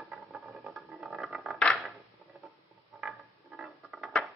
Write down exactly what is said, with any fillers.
(no speech)